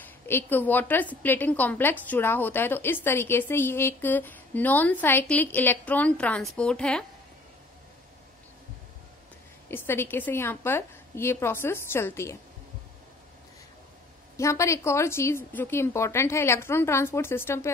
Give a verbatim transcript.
एक water splitting complex जुड़ा होता है। तो इस तरीके से ये एक नॉन साइक्लिक इलेक्ट्रॉन ट्रांसपोर्ट है। इस तरीके से यहाँ पर ये प्रोसेस चलती है। यहाँ पर एक और चीज जो कि इम्पोर्टेंट है, इलेक्ट्रॉन ट्रांसपोर्ट सिस्टम पे